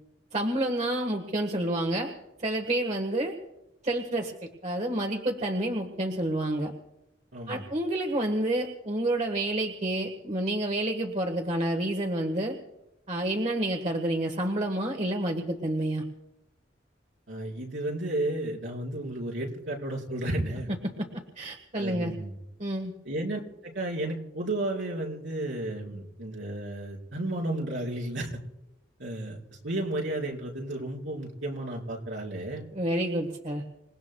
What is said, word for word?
சம்பளம் தான் முக்கியம்னு சொல்லுவாங்க. சில பேர் வந்து செல்ஃப் ரெஸ்பெக்ட் அதாவது மதிப்புத்தன்மை முக்கியம்னு சொல்லுவாங்க. அ ஆமா. உங்களுக்கு வந்து உங்களோட வேலைக்கு நீங்க வேலைக்கு போறதுக்கான ரீசன் வந்து அ என்னன்னு நீங்க கருதுறீங்க? சம்பளமா? இல்ல மதிப்புத்தன்மையா? அ இது வந்து நான் வந்து உங்களுக்கு ஒரு எடுத்துக்காட்டோட சொல்றேனே. சொல்லுங்க. அம் ம். என்னன்னாக்கா, எனக்கு பொதுவாவே வந்து இந்த தன்மானம்ன்றாங்க இல்லீங்களா? அ சுயமரியாதைன்றது வந்து ரொம்ப முக்கியமா நான் பார்க்குற ஆளு. Very good sir.